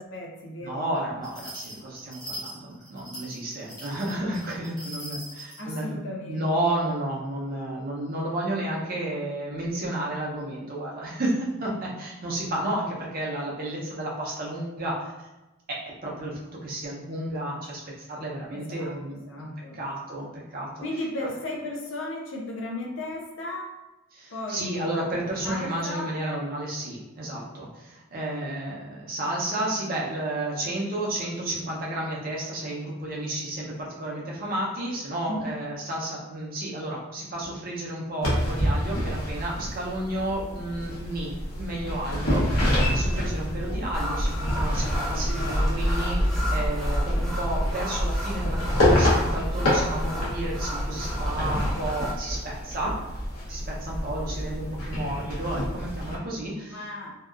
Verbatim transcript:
Pezzi, vero? No, no ragazzi, di cosa stiamo parlando? No, non esiste. Non non Assolutamente. no, no, no, non non non lo voglio neanche menzionare l'argomento, guarda. Non è non si fa no, anche perché la la bellezza della pasta lunga è è proprio il fatto che sia lunga, cioè spezzarla è veramente Esatto, un un esatto. peccato, un peccato. Quindi per Uhm sei persone cento grammi a testa, Sì, allora per poi persone che mangiano in salsa maniera normale sì, esatto. Ehm, salsa sì, beh, l cento centocinquanta grammi a testa se hai un gruppo di amici sempre particolarmente affamati, se no, Mh-mh. ehm, salsa mhmm, sì, allora si fa soffriggere un po' un po' di aglio appena appena, scalogno, mhmm, nì, meglio aglio. Fate soffriggere un pelo di aglio, si buttano si fa una serie di pomodorini, ehm, dopo un po' verso la fine della cottura iniziano a ammorbidire, diciamo così, si fa un po' si spezza si spezza un po', lo si rende un po' più morbido, ecco, mettiamola così. Ma